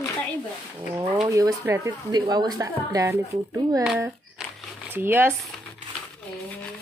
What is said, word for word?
Oh, ya wis berarti dik wawes tak dani kudu. Cios.